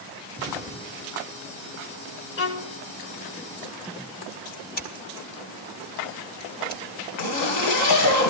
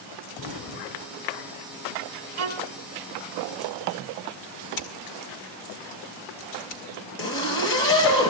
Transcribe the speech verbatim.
(no speech)